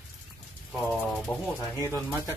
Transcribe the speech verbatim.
ก็บ่ฮู้สาเหตุมันมาจาก